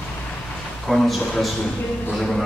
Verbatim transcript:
con nosotras tú, cosa con